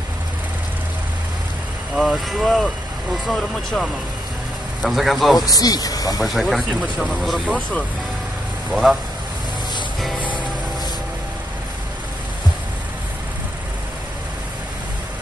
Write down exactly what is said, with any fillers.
Чула Олександр Мочанов. В конце концов, Олексій. Там большая картинка. Олексій Мочанов, перепрошую. Вода.